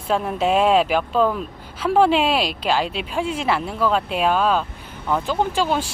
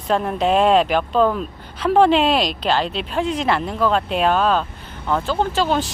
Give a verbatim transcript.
있었는데 몇 번 한 번에 이렇게 아이들이 펴지지는 않는 것 같아요. 어, 조금 조금씩